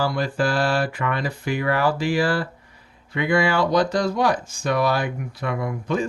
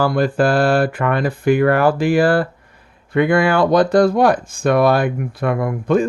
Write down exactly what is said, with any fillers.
with uh, trying to figure out the uh, figuring out what does what. So I so I'm completely